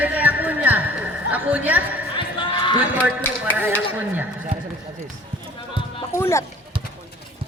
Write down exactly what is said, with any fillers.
Kay Acuña. Acuña? Good for two para kay Acuña. Makunat.